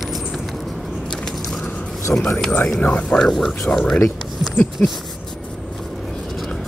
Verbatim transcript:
Somebody lighting off fireworks already.